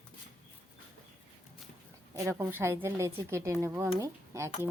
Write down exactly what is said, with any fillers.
এরকম সাইজের লেচি কেটে নেব আমি একই